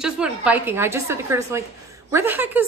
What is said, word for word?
just went biking. I just said to Curtis, like, where the heck is